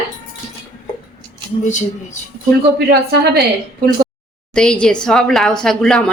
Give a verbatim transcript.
বেছে দিয়েছি। ফুলকপির রসা হবে। ফুলকপি তো এই যে সব লাউ শাকগুলো আমার